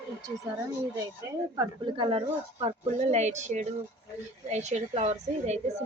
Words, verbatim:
ఇది చూసారా, ఇదైతే purple colour, purple light shade light shade flowers. ఇదైతే